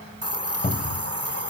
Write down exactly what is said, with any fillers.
(no speech)